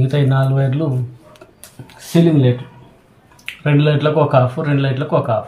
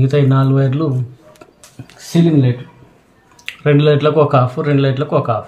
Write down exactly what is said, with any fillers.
మిగతా నాలుగు వైర్లు సీలింగ్ లైట్లు, రెండు లైట్లకు ఒక హాఫ్, రెండు లైట్లకు ఒక హాఫ్.